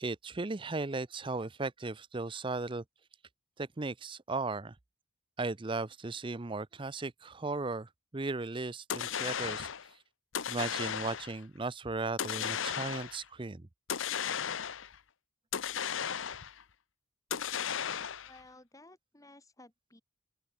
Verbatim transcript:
It really highlights how effective those subtle techniques are. I'd love to see more classic horror re-released in theaters. Imagine watching Nosferatu in a giant screen. Well, that must have been